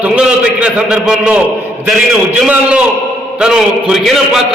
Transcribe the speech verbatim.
తుంగలో తొక్కిన సందర్భంలో జరిగిన ఉద్యమాల్లో తను చురుకైన పాత్ర